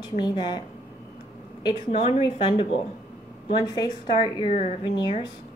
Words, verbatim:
to me that it's non-refundable. Once they start your veneers,